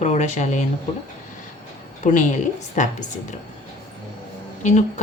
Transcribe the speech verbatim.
ಪ್ರೌಢಶಾಲೆಯನ್ನು ಕೂಡ ಪುಣೆಯಲ್ಲಿ ಸ್ಥಾಪಿಸಿದರು. ಇನ್ನು